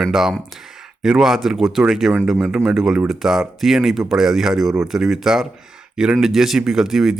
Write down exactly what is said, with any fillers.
வேண்டாம், நிர்வாகத்திற்கு ஒத்துழைக்க வேண்டும் என்றும் வேண்டுகோள் விடுத்தார். தீயணைப்பு படை அதிகாரி ஒருவர் தெரிவித்தார். இரண்டு ஜேசிபிகள் தீ வைத்து